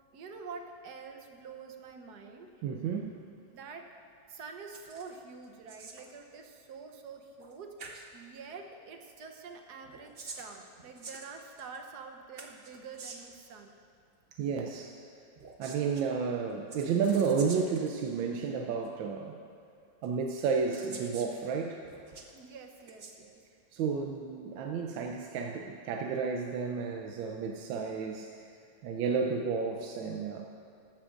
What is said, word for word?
You know what else blows my mind? Mm-hmm. That sun is so huge, right? Like it is so so huge, yet it's just an average star. Like there are stars out there bigger than the sun. Yes. I mean, uh, I remember earlier to this you mentioned about uh, a mid-sized dwarf, right? Yes, yes, yes. So, I mean, scientists can categorize them as uh, mid-size, uh, yellow dwarfs, and uh,